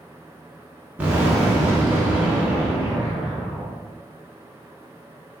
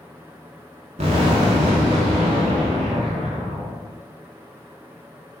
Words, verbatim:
(no speech)